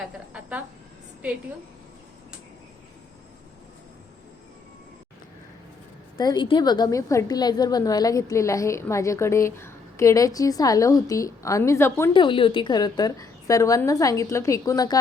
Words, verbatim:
तर आता stay tune. तर इथे बघा मी फर्टिलायझर बनवायला घेतलेलं आहे. माझ्याकडे केळ्याची सालं होती, आम्ही जपून ठेवली होती खरं तर. सर्वांना सांगितलं फेकू नका